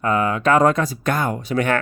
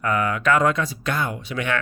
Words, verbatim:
อ่าเก้าร้อยเก้าสิบเก้าใช่ไหมฮะ